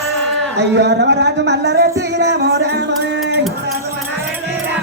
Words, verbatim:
అయ్యో రమరాజు మల్లారెడ్డి రామో రామో